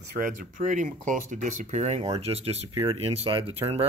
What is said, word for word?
The threads are pretty close to disappearing or just disappeared inside the turn bar.